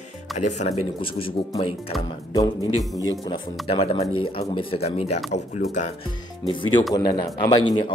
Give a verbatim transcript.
ale fana bɛ nin kusikusi ko kuma in kalama. Donc nin de kun ye kunnafoni dama dama ye an kun bɛ fɛ ka min da aw kulo kan ni video kɔnɔna na. An b'a ɲini